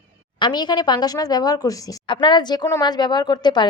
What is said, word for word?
আমি এখানে পাঙ্গাস মাছ ব্যবহার করছি, আপনারা যে কোনো মাছ ব্যবহার করতে পারেন।